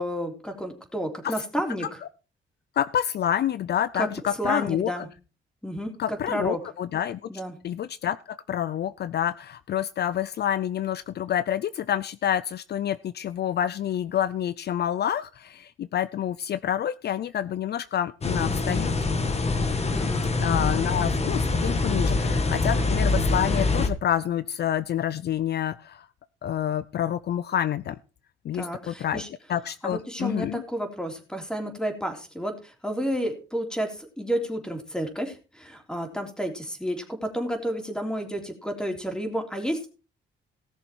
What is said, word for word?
Э, как он, кто? Как Пос как наставник? как посланник, да, так же Как как посланник, пророк. да. Мгм. Как Как пророк пророк. его, да, его чт Да. его чтят как пророка, да. Просто в исламе немножко другая традиция. Там считается, что нет ничего важнее и главнее, чем Аллах, и поэтому все пророки, они как бы немножко, м, встают а, на, ну, ступеньку ниже. Хотя, например, в исламе тоже празднуется день рождения, э, пророка Мухаммеда. Есть Так, такой ищ праздник. Так а вот что еще у меня мгм. такой вопрос касаемо твоей Пасхи. Вот вы, получается, идете утром в церковь, а, там ставите свечку, потом готовите домой, идете, готовите рыбу. А есть